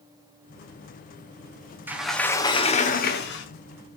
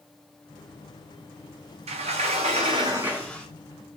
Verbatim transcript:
(no speech)